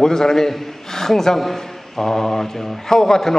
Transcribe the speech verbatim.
모든 사람이 항상 어, 저 해와 같은